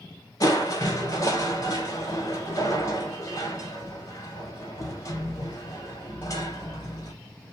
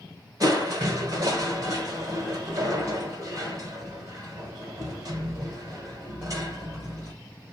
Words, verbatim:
(no speech)